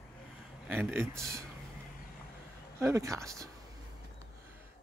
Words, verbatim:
and it's overcast.